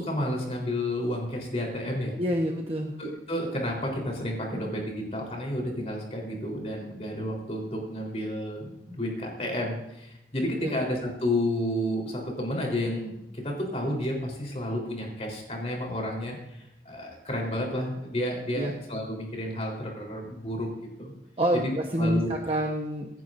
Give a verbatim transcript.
Suka males ngambil uang cash di ATM ya? Iya iya, betul. Itu itu kenapa kita sering pakai dompet digital, karena ya udah tinggal scan gitu dan nggak ada waktu untuk ngambil duit ke ATM. Jadi ketika Iya. ada satu satu temen aja yang kita tuh tahu dia pasti selalu punya cash karena emang orangnya, eee, keren banget lah, dia dia Iya. selalu mikirin hal terburuk gitu. Oh, Jadi dia pasti selalu menyisakan